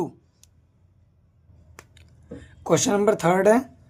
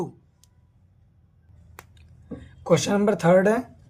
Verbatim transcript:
question number third है